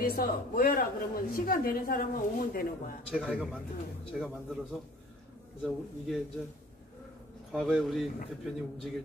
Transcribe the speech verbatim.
그래서 모여라 그러면 시간 되는 사람은 오면 되는 거야. 제가 이거 만들게요. 응. 제가 만들어서 그래서 이게 이제 과거에 우리 대표님 움직일